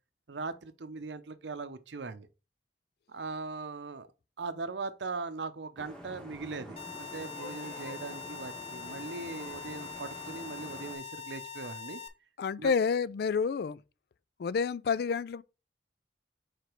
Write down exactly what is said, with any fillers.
రాత్రి తొమ్మిది గంటలకి అలాగొచ్చేవాడిని. ఆహ్, ఆ తర్వాత నాకు ఒక గంట మిగిలేది. అంటే భోజనం చేయడానికి వాటికి. మళ్ళీ ఉదయం పడుకొని మళ్ళీ ఉదయం అయ్యేసరికి లేచిపోయేవాడిని. మ అంటే మీరు ఉదయం పది గంటలు